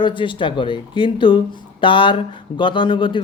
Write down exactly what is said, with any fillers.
চেষ্টা করে, কিন্তু তার গতানুগতিক